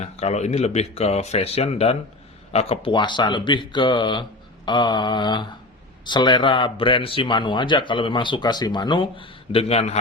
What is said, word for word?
Kalau ini lebih ke fashion dan uh, kepuasan, lebih ke uh, selera brand Shimano aja. Kalau memang suka Shimano dengan